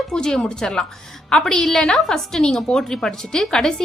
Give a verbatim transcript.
பூஜையை முடிச்சிடலாம். அப்படி இல்லைன்னா ஃபர்ஸ்ட் நீங்க போற்றி படிச்சுட்டு கடைசி